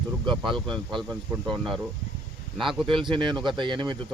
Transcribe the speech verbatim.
చురుగ్గా పాల్గొ పాల్పంచుకుంటూ ఉన్నారు. నాకు తెలిసి నేను గత ఎనిమిది